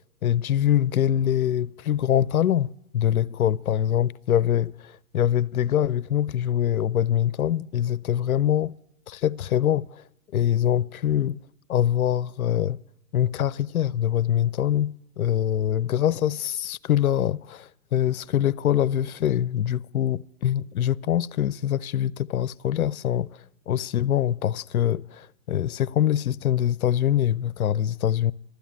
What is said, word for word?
et divulguer les plus grands talents de l'école. Par exemple, il y avait, il y avait des gars avec nous qui jouaient au badminton. Ils étaient vraiment très très bons et ils ont pu avoir euh, une carrière de badminton euh, grâce à ce que la, euh, ce que l'école avait fait. Du coup, je pense que ces activités parascolaires sont aussi bons parce que euh, c'est comme les systèmes des États-Unis, car les États-Unis